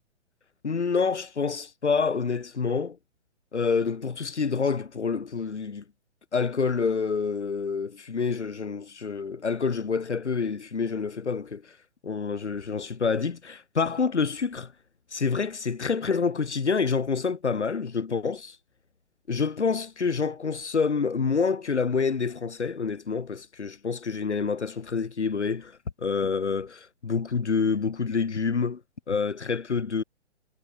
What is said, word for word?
Non, je pense pas, honnêtement. Euh, donc pour tout ce qui est drogue, pour le pour du- du- alcool, euh, fumé, je, je, ne- je- alcool, je bois très peu et fumé, je ne le fais pas, donc euh, on- je, je n'en suis pas addict. Par contre, le sucre, c'est vrai que c'est très présent au quotidien et que j'en consomme pas mal, je pense. Je pense que j'en consomme moins que la moyenne des Français, honnêtement, parce que je pense que j'ai une alimentation très équilibrée, euh, beaucoup de, beaucoup de légumes, euh, très peu de